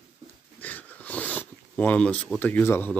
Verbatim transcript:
Molimiz o'ta go'zal xudo